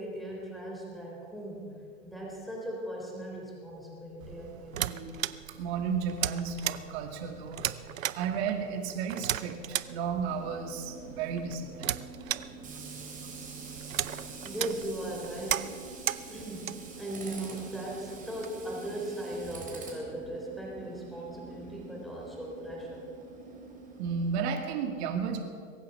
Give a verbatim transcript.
their trash back home. That's such a personal responsibility, I feel. Modern Japan's work culture, though, I read it's very strict, long hours, very disciplined. Yes, you are right. And you know, that's the other side of it, uh, respect, responsibility, but also pressure. Mm, but I think younger